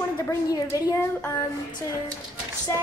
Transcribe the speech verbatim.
wanted to bring you a video um, to say